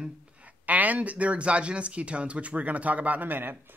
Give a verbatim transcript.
and their exogenous ketones, which we're going to talk about in a minute,